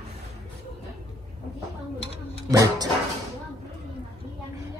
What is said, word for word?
Bệt.